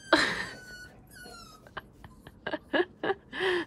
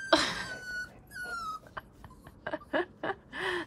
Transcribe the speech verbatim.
(no speech)